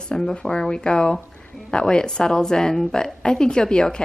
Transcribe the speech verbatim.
before we go. That way it settles in, but I think you'll be okay.